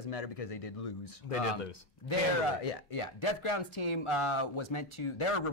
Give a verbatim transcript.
Doesn't matter because they did lose. They um, did lose. Their uh, yeah yeah Deathground's team uh, was meant to. They're a